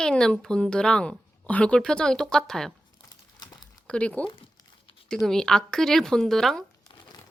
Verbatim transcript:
있는 본드랑 얼굴 표정이 똑같아요. 그리고 지금 이 아크릴 본드랑